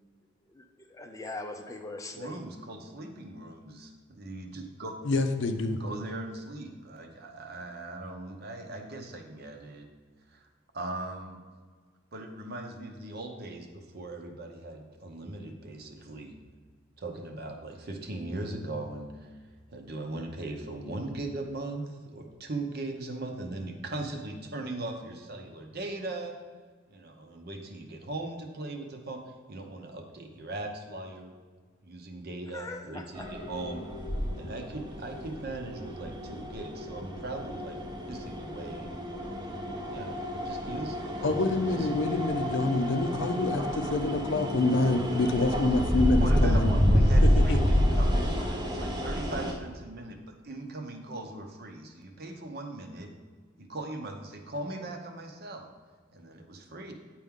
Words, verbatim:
and the hours that people are asleep. Rooms called sleeping rooms. You just go. Yes, they do. Go there and sleep. I, I, I don't. I, I guess I get it. Um, but it reminds me of the old days before everybody had unlimited, basically. Talking about like fifteen years ago, and uh, do I want to pay for one gig a month or two gigs a month, and then you're constantly turning off your cellular data, you know, and wait till you get home to play with the phone. You don't want to update your apps while you're using data. Wait till you get home. And I could I could manage with like two gigs, so I'm proudly like missing away. Yeah, just use it. Oh, wait a minute, wait a minute, Johnny. Let me call you after seven o'clock or nine, because that's when my few minutes come on. We had free incoming. It's like thirty-five cents a minute, but incoming calls were free. So you paid for one minute, you call your mother and say, call me back on my cell. And then it was free.